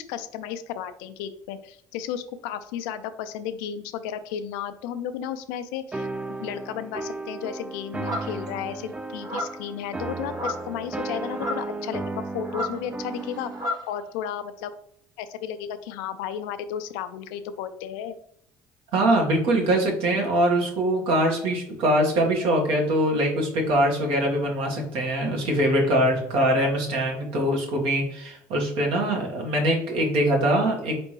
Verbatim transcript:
Customise करवाते हैं cake पे। जैसे उसको काफ़ी ज़्यादा पसंद है गेम्स वगैरह खेलना, तो हम लोग ना उसमें ऐसे लड़का बनवा सकते हैं जो ऐसे गेम खेल रहा है, ऐसे टीवी स्क्रीन है, तो वो थोड़ा कस्टमाइज़ हो जाएगा ना, तो थोड़ा अच्छा लगेगा, फ़ोटोज़ में भी अच्छा दिखेगा और थोड़ा मतलब ऐसा भी लगेगा कि हाँ भाई हमारे दोस्त राहुल का ही तो बर्थडे है। हाँ बिल्कुल कर सकते हैं। और उसको कार्स भी कार्स का भी शौक है, तो लाइक उस पे कार्स वगैरह भी बनवा सकते हैं। उसकी फेवरेट कार कार है मस्टैंग, तो उसको भी उस पे ना मैंने एक, एक देखा था, एक